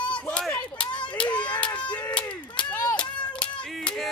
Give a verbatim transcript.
Quiet. E N D.